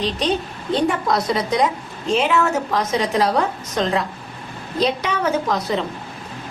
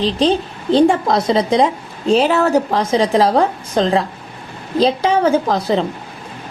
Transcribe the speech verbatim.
இந்த பாசுரத்துல ஏழாவது பாசுரத்துல அவ சொல்றா. எட்டாவது பாசுரம்,